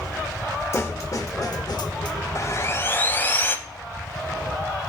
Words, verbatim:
(no speech)